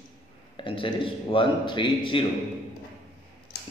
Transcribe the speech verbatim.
Answer is one hundred thirty.